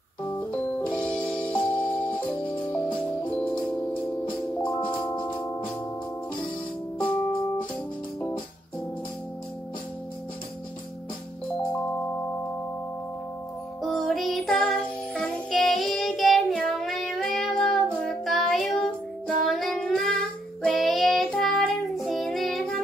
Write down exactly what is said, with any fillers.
우리들 함께 일계명을 외워볼까요? 너는 나 외에 다른